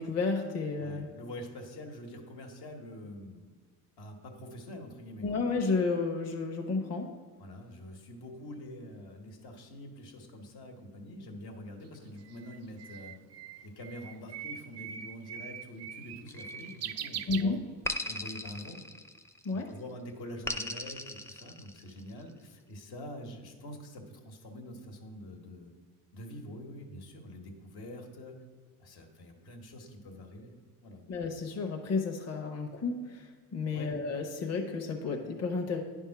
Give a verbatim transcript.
ouverte et heu Le voyage spatial, je veux dire commercial, heu, pas pas «professionnel» entre guillemets, Ouais, quoi. ouais, je je je comprends. Voilà, je suis beaucoup les, heu, les Starship, les choses comme ça et compagnie. J'aime bien regarder parce que du coup maintenant ils mettent, heu, des caméras embarquées, ils font des vidéos en direct sur YouTube et tout, c'est la folie. Du coup, on peut Mmh voir mh. on le voyait pas avant. On Ouais. peut voir un décollage en direct et tout ça, donc c'est génial et ça, je je pense que ça peut transformer notre façon de de de vivre. Oui, oui, bien sûr, les découvertes, ah ça enfin, il y a plein de choses qui peuvent arriver. Voilà. Bah, c'est sûr, après ça sera un coût, mais Ouais. heu, c'est vrai que ça pourrait être hyper intér